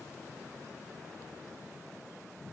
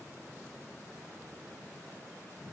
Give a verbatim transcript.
(no speech)